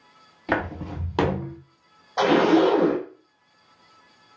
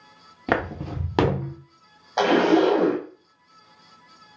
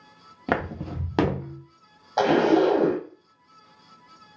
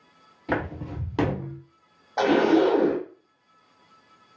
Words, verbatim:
(no speech)